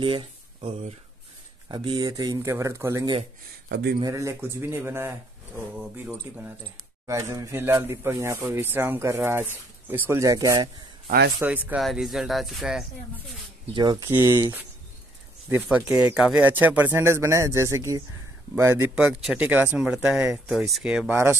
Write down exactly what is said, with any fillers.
लिए। और अभी ये तो इनके व्रत खोलेंगे। अभी मेरे लिए कुछ भी नहीं बनाया तो अभी रोटी बनाते हैं। गाइस अभी फिलहाल दीपक यहाँ पर विश्राम कर रहा है, आज स्कूल जाके आया। आज तो इसका रिजल्ट आ चुका है जो कि दीपक के काफी अच्छे परसेंटेज बने। जैसे कि दीपक छठी क्लास में पढ़ता है तो इसके बारह